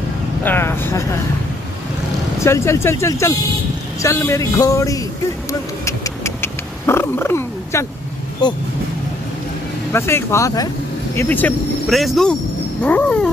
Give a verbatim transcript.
चल चल चल चल चल चल मेरी घोड़ी चल। ओह वैसे एक बात है, ये पीछे रेस दूं?